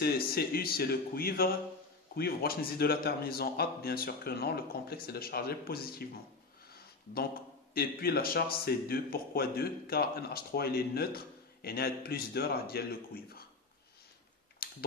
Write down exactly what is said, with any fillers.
C U, c'est le cuivre. Cuivre, واش نزيدو لا تاع maison hâte, bien sûr que non, le complexe il est chargé positivement. Donc, et puis la charge c'est deux. Pourquoi deux? Car N H trois il est neutre et net plus deux radial le cuivre.